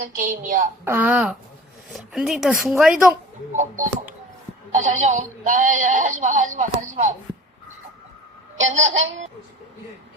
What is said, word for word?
게임이야. 아, 안 되겠다. 순간이동. 아, 잠시만. 나, 야, 하지마, 하지마, 하지마. 옛날 생,